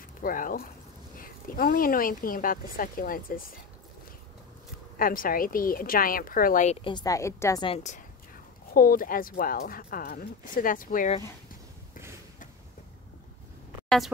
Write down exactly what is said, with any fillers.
grow. The only annoying thing about the succulents is, I'm sorry, the giant perlite, is that it doesn't hold as well. Um, so that's where, that's